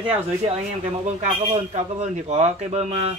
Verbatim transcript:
Tiếp theo giới thiệu anh em cái mẫu bơm cao cấp hơn. Cao cấp hơn thì có cây bơm